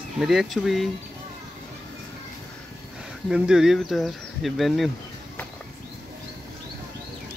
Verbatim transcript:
मेरी एक छुपी गंदी हो रही है अभी तो यार ये वेन्यू।